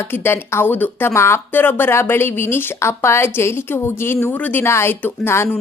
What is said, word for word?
ಹಾಕಿದ್ದಾನೆ. ಹೌದು, ತಮ್ಮ ಆಪ್ತರೊಬ್ಬರ ಬಳಿ ವಿನೀಶ್ ಅಪ್ಪ ಜೈಲಿಗೆ ಹೋಗಿ ನೂರು ದಿನ ಆಯಿತು. ನಾನು